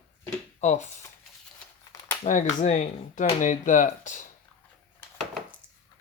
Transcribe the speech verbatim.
Off. Magazine. Don't need that.